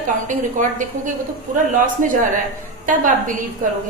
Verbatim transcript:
Accounting record देखोगे वो तो पूरा लॉस में जा रहा है, तब आप बिलीव करोगे।